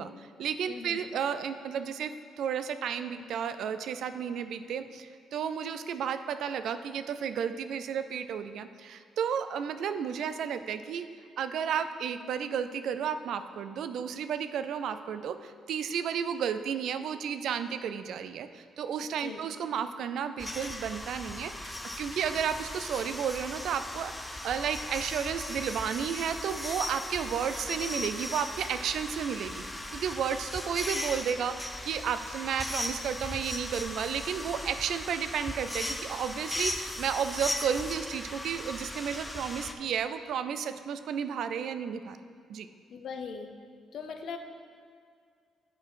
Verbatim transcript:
लेकिन फिर अ, एक मतलब जैसे थोड़ा-सा टाइम बीता अ, छह सात महीने बीते, तो मुझे उसके बाद पता लगा कि ये तो फिर गलती फिर से रिपीट हो रही है। तो अ, मतलब मुझे ऐसा लगता है कि अगर आप एक बारी गलती कर रहे हो, आप माफ़ कर दो, दूसरी बारी कर रहे हो, माफ़ कर दो, तीसरी बारी वो गलती नहीं है, वो चीज़ जान के करी जा रही है। तो उस टाइम पे जी, उसको माफ़ करना बिल्कुल बनता नहीं है, क्योंकि अगर आप उसको सॉरी बोल रहे हो ना, तो आपको अ, लाइक एश्योरेंस दिलवानी है, तो वो आपके वर्ड्स से नहीं मिलेगी, वो आपके एक्शन से मिलेगी। क्योंकि वर्ड्स तो कोई भी बोल देगा कि आप मैं प्रॉमिस करता हूँ मैं ये नहीं करूँगा, लेकिन वो एक्शन पर डिपेंड करता है, क्योंकि ऑब्वियसली मैं ऑब्जर्व करूँगी उस चीज़ को कि जिसने मेरे साथ प्रॉमिस किया है, वो प्रॉमिस सच में उसको निभा रहे हैं या नहीं निभा रहे। जी। वही। तो मतलब